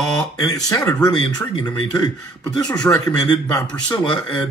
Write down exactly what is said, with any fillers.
Uh, and it sounded really intriguing to me too. But this was recommended by Priscilla at